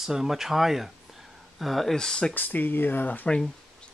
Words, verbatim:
uh, much higher. Uh, it's sixty uh, frames